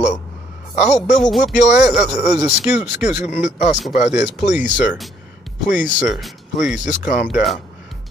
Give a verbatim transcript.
low. I hope Bill will whip your ass. Uh, excuse, excuse me, Oscar Valdez. Please, sir. Please, sir. Please, just calm down.